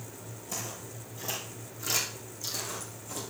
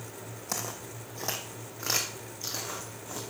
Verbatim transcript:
(no speech)